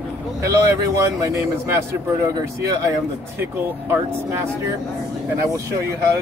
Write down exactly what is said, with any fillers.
Hello everyone, my name is Master Berto Garcia. I am the Tickle Arts Master, and I will show you how to